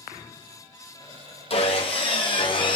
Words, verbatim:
(no speech)